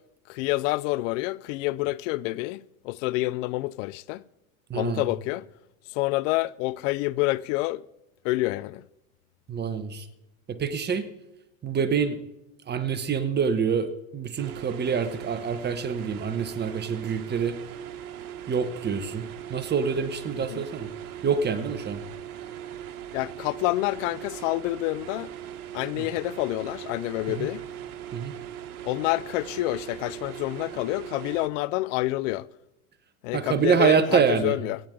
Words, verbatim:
Kıyıya zar zor varıyor. Kıyıya bırakıyor bebeği. O sırada yanında Mamut var işte. Mamut'a hmm. bakıyor. Sonra da o kayayı bırakıyor. Ölüyor yani. Vay olsun. E peki şey, bu bebeğin annesi yanında ölüyor. Bütün kabile artık arkadaşları mı diyeyim, annesinin arkadaşları, büyükleri yok diyorsun. Nasıl oluyor demiştim, bir daha söylesene. Yok yani değil mi şu an? Ya kaplanlar kanka saldırdığında anneyi hedef alıyorlar, anne ve bebeği. Hı hı. Onlar kaçıyor işte, kaçmak zorunda kalıyor. Kabile onlardan ayrılıyor. Yani ha, kabile hayatta yani. Ölmüyor.